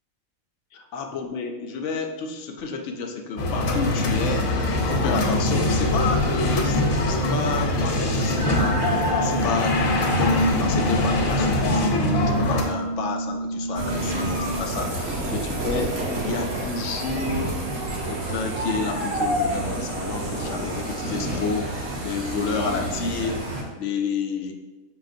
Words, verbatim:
Ah bon, mais je vais, tout ce que je vais te dire, c'est que partout où tu es, il faut faire attention. C'est pas, euh, c'est c'est pas, c'est pas, c'est pas, non, c'est pas, tu ne parviens pas sans que tu sois agressé, c'est pas ça. Mais tu fais, il y a toujours quelqu'un qui est là pour jouer dans les salons, pour jamais utiliser ce mot, les voleurs à la tire, les,